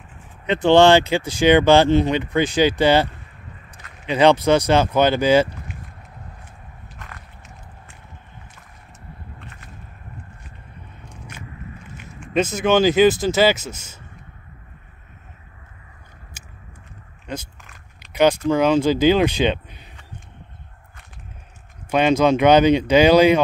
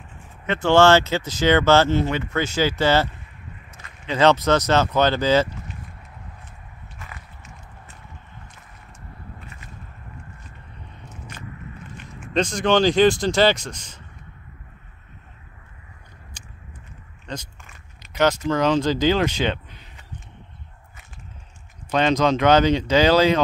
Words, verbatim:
hit the like, hit the share button. We'd appreciate that. It helps us out quite a bit. This is going to Houston, Texas. This customer owns a dealership. Plans on driving it daily.